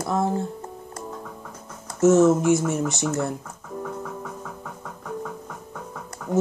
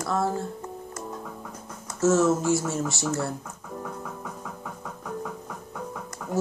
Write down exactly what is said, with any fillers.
on. Boom, gives me a machine gun.